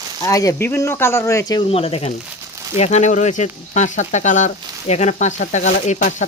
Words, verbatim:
এই যে বিভিন্ন কালার রয়েছে উরমালে, দেখেন এখানেও রয়েছে পাঁচ সাতটা কালার, এখানে পাঁচ সাতটা কালার, এই পাঁচ সাত